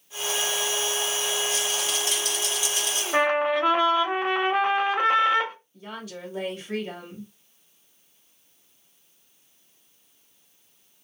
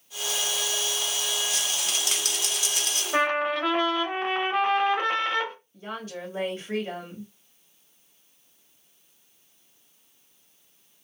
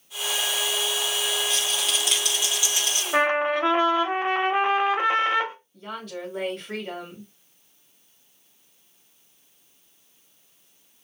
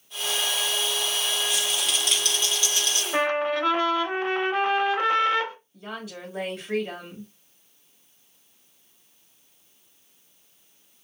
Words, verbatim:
Yonder lay freedom.